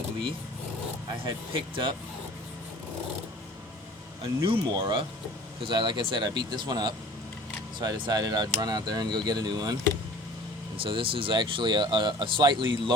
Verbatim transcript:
recently I had picked up a new Mora, because I, like I said, I beat this one up, so I decided I'd run out there and go get a new one. And so this is actually a, a, a slightly lower